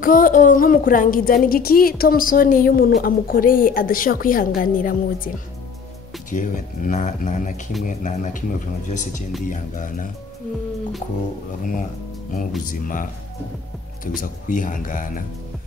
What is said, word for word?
ko nko mu kurangiza ni giki Thompson y'umuntu amukoreye adashaka kwihanganira mu buzima? Jewe na na na kimwe na na kimwe vuga byose cyende yangana kuko urabona mu buzima tugusa kwihangana